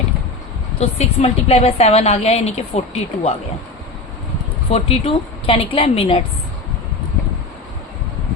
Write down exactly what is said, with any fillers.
तो six multiply by seven आ गया, यानी कि फोर्टी टू आ गया। फोर्टी टू क्या निकला है? मिनट्स।